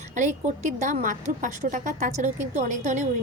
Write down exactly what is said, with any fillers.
আর এই কোটটির দাম মাত্র পাঁচশো টাকা। তাছাড়াও কিন্তু অনেক ধরনের